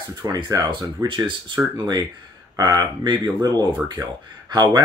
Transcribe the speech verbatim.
of twenty thousand, which is certainly uh, maybe a little overkill. However,